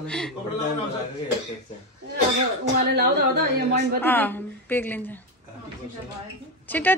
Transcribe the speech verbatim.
उहाँले लाउँदा हो त यो मैनबत्ती पेग लिन्छ छिटो